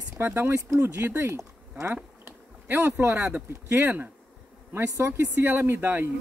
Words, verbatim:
para dar uma explodida aí, tá? É uma florada pequena, mas só que se ela me dá aí